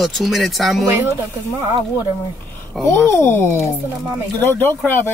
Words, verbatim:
A two minute timer. Wait, hold up, cause my eye watering. Oh, Ooh. Don't, don't cry, baby.